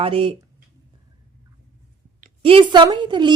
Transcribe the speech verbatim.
ಈ ಸಮಯದಲ್ಲಿ